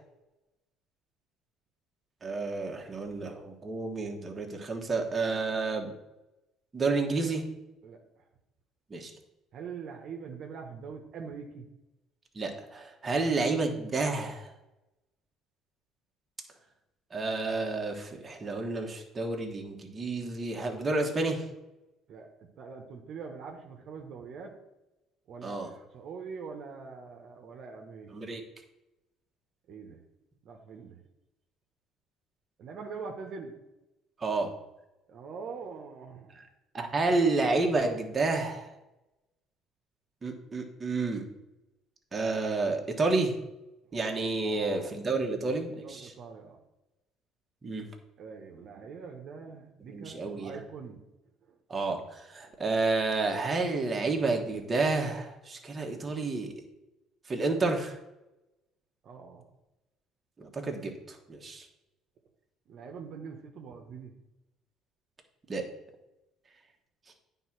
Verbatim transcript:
آه احنا قلنا هجومي دوريات الخمسة. آه الدوري الإنجليزي. لا. ماشي. هل لعيبك ده بيلعب في الدوري الامريكي؟ لا. هل لعيبك ده آه في احنا قلنا مش في الدوري الإنجليزي، هل في الدوري الإسباني؟ لا، انت أنت قلت لي ما بيلعبش في الخمس دوريات، ولا اه سعودي ولا ولا امريكي. أمريكا. ايه ده؟ راح فين ده؟ لعيبك ده معتزل؟ اه. اه. هل لعيبك ده م -م -م. آه إيطالي؟ يعني في اه، الدوري الإيطالي. الدوري ماشي. الايطالي اه. مم. طيب لعيبك ده ليه مش كارت قوي يعني. ايكون؟ اه. آه، هل لعيبك ده مش كده إيطالي في الإنتر؟ اه. أعتقد جبته. مش. لعيبك ده جنسيته برازيلي؟ لا.